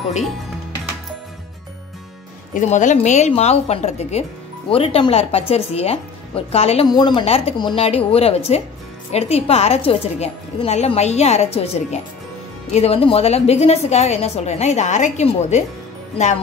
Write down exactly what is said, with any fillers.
பொடி. இது முதல்ல மேல் மாவு பண்ணுறதுக்கு ஒரு டம்ளர் பச்சரிசியை ஒரு காலையில் மூணு மணி நேரத்துக்கு முன்னாடி ஊற வச்சு எடுத்து இப்போ அரைச்சி வச்சுருக்கேன். இது நல்ல மையாக அரைச்சி வச்சுருக்கேன். இது வந்து முதல்ல பிகினஸுக்காக என்ன சொல்கிறேன்னா, இதை அரைக்கும் போது நான்